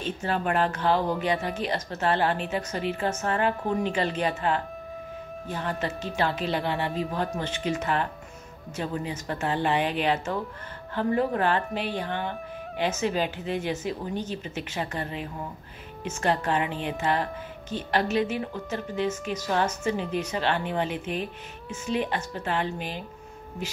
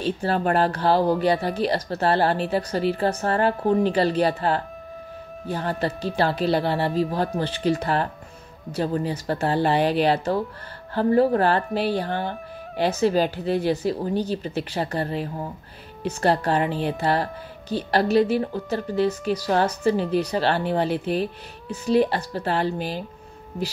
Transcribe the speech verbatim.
इतना बड़ा घाव हो गया था कि अस्पताल आने तक शरीर का सारा खून निकल गया था। यहाँ तक कि टाँके लगाना भी बहुत मुश्किल था। जब उन्हें अस्पताल लाया गया तो हम लोग रात में यहाँ ऐसे बैठे थे जैसे उन्हीं की प्रतीक्षा कर रहे हों। इसका कारण यह था कि अगले दिन उत्तर प्रदेश के स्वास्थ्य निदेशक आने वाले थे, इसलिए अस्पताल में